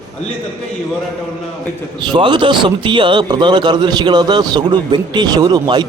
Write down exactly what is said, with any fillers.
ಅಲ್ಲಿ ತನಕ ಈ ಹೋರಾಟವನ್ನು ಸ್ವಾಗತ ಸಮಿತಿಯ ಪ್ರಧಾನ ಕಾರ್ಯದರ್ಶಿಗಳಾದ ಸೊಗಡು ವೆಂಕಟೇಶ್ ಅವರು ಮಾಹಿತಿ